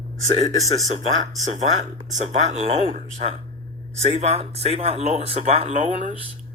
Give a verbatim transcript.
So it, it says savant, savant, savant loners, huh? Savant, savant, savant loners.